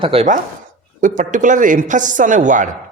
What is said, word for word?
कहबा ओइ particular Mphasis on a word